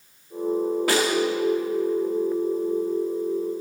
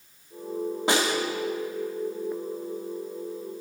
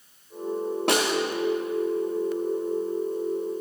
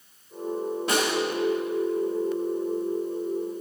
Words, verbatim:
(no speech)